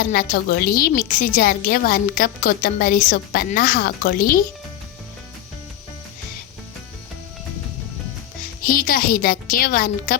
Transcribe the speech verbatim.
ಜಾರ್ನ ತಗೊಳ್ಳಿ. ಮಿಕ್ಸಿ ಜಾರ್ಗೆ ಒಂದು ಕಪ್ ಕೊತ್ತಂಬರಿ ಸೊಪ್ಪನ್ನು ಹಾಕೊಳ್ಳಿ. ಈಗ ಇದಕ್ಕೆ ಒಂದು ಕಪ್